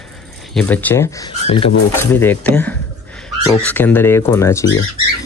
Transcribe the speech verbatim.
ये बच्चे हैं, इनका बॉक्स भी देखते हैं। बॉक्स के अंदर एक होना चाहिए।